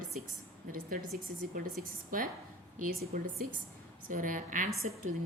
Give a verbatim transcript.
to six. That is thirty-six is equal to six square. A is equal to six. So our answer to the